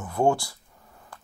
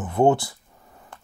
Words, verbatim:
vote